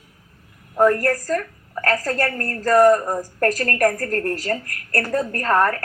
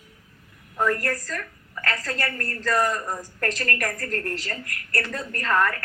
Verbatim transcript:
Uh, yes, sir. S I R means the uh, Special Intensive Revision in the Bihar